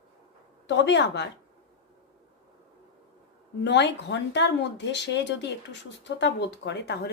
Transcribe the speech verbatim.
তবে আবার নয় ঘন্টার মধ্যে সে যদি একটু সুস্থতা বোধ করে তাহলে